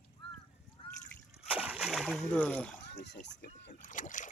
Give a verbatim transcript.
এটা পুরো